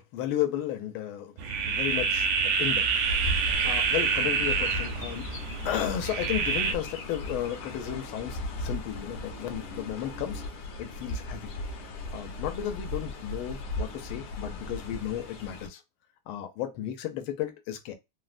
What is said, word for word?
valuable and uh, very much in-depth. Uh, well, coming to your question, um, so I think giving constructive uh, criticism sounds simple, you know, but when the moment comes, it feels heavy. Uh, not because we don't know what to say, but because we know it matters. Uh, what makes it difficult is care.